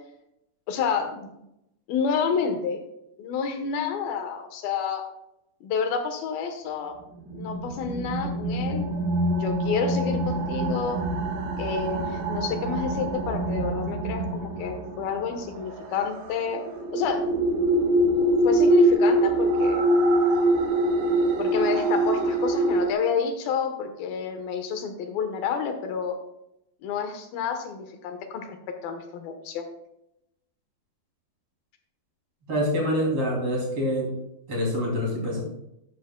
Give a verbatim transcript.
O sea, nuevamente, no es nada. O sea, de verdad pasó eso, no pasa nada con él. Yo quiero seguir contigo. Eh, no sé qué más decirte para que de verdad me creas como que fue algo insignificante. O sea, fue significante porque, porque me destapó estas cosas que no te había dicho, porque me hizo sentir vulnerable, pero no es nada significante con respecto a nuestra relación. ¿Sabes qué, María? La verdad es que en este momento no estoy pensando